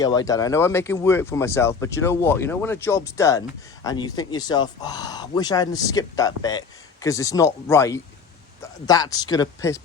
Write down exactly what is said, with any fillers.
I done. I know I'm making work for myself, but you know what? You know when a job's done and you think to yourself, oh, I wish I hadn't skipped that bit because it's not right. That's gonna piss